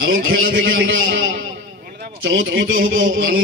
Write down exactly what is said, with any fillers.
এবং খেলা থেকে আমরা চমৎকৃত হব।